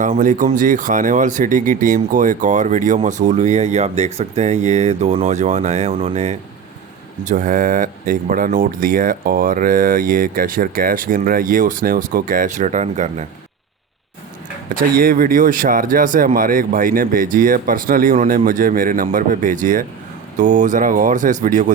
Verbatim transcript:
अस्सलामुअलैकुम जी। खानेवाल सिटी की टीम को एक और वीडियो मौसूल हुई है। ये आप देख सकते हैं, ये दो नौजवान आए हैं, उन्होंने जो है एक बड़ा नोट दिया है और ये कैशियर कैश गिन रहा है, ये उसने उसको कैश रिटर्न करना है। अच्छा, ये वीडियो शारजा से हमारे एक भाई ने भेजी है, पर्सनली उन्होंने मुझे मेरे नंबर पे भेजी है, तो ज़रा गौर से इस वीडियो को